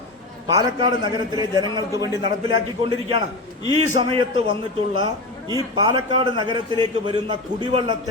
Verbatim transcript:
പാലക്കാട് നഗരത്തിലെ ജനങ്ങൾക്ക് വേണ്ടി നടപ്പിലാക്കിക്കൊണ്ടിരിക്കുകയാണ്. ഈ സമയത്ത് വന്നിട്ടുള്ള ഈ പാലക്കാട് നഗരത്തിലേക്ക് വരുന്ന കുടിവെള്ളത്തെ